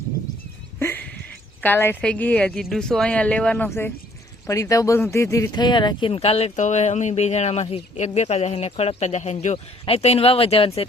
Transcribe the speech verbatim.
કાલાઈ થઈ ગઈ, હજી ડૂસો અહીંયા લેવાનો છે, પણ એ તો બધું ધીરે ધીરે થયા રાખીને કાલે તો હવે અમે બે જણામાંથી એક બે કા જાય ને ખડકતા જાય ને જો આ તો એને વાવવા જવાનું છે.